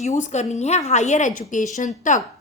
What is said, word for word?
Use करनी है higher education तक।